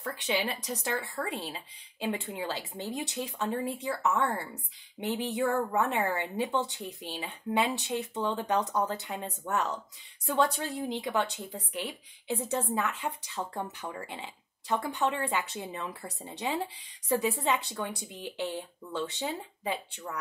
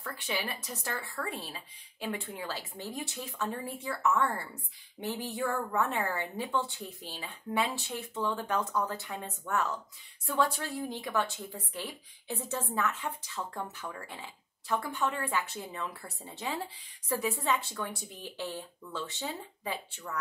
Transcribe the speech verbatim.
friction to start hurting in between your legs. Maybe you chafe underneath your arms. Maybe you're a runner, nipple chafing. Men chafe below the belt all the time as well. So what's really unique about Chafe Escape is it does not have talcum powder in it. Talcum powder is actually a known carcinogen. So this is actually going to be a lotion that dries